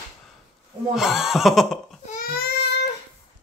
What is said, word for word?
어머나.